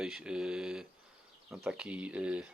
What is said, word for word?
no taki